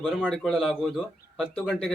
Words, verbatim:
ಬರಮಾಡಿಕೊಳ್ಳಲಾಗುವುದು. ಹತ್ತು ಗಂಟೆಗೆ